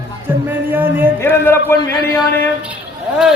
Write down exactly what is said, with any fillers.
நிரந்தர பொன் மேனியானே